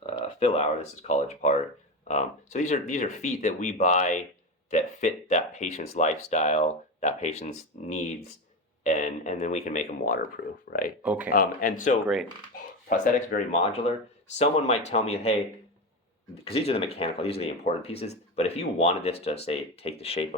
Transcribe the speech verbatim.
uh, fill hour. This is College Park. Um, so these are these are feet that we buy that fit that patient's lifestyle, that patient's needs, and and then we can make them waterproof, right? Okay. Um, and so great. Prosthetics very modular. Someone might tell me, hey, because these are the mechanical, these are the important pieces. But if you wanted this to say take the shape of